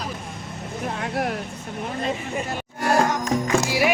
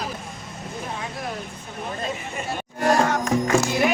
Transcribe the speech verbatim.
अगं